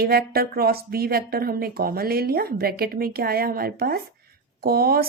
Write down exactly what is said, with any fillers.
ए vector cross B vector हमने common ले लिया, ब्रैकेट में क्या आया हमारे पास cos